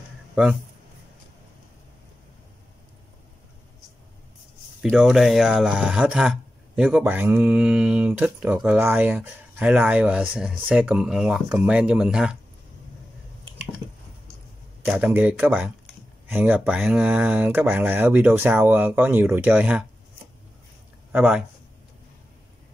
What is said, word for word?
Vâng, video đây là hết ha. Nếu các bạn thích hoặc là like, hãy like và share hoặc comment cho mình ha. Chào tạm biệt các bạn, hẹn gặp bạn các bạn lại ở video sau có nhiều đồ chơi ha. Bye bye.